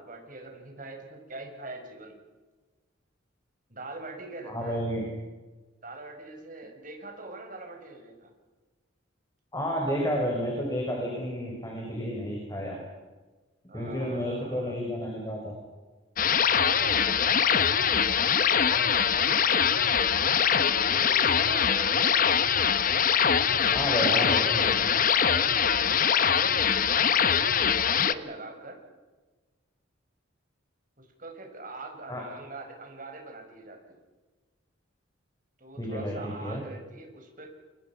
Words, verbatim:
बाटी अगर नहीं खाए तो फिर क्या ही खाया जीवन में। दाल बाटी क्या हाँ रहता है? भाई। दाल बाटी जैसे देखा तो होगा ना, दाल बाटी नहीं देखा? हाँ देखा भाई, मैं तो देखा लेकिन खाने के लिए नहीं खाया, क्योंकि मेरे को तो नहीं बनाने का आता। हाँ भाई, हाँ भाई। तेल लगाकर उसका क्या आग हाँ अंगारे अंगारे बना दिए जाते हैं। तो वो ठीक है थोड़ा भाई, सा ठीक है। आग रहती है उस पे